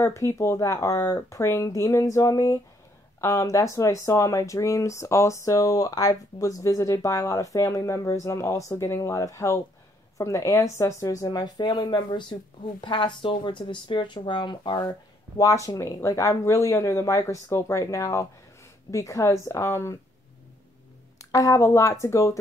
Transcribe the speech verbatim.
There are people that are preying demons on me. Um, that's what I saw in my dreams. Also, I was visited by a lot of family members, and I'm also getting a lot of help from the ancestors, and my family members who, who passed over to the spiritual realm are watching me. Like, I'm really under the microscope right now because um, I have a lot to go through.